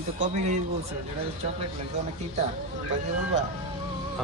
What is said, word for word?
তো কপি বলছো যেটা চকলেট লাগবে অনেক তিতা বাকি বলবা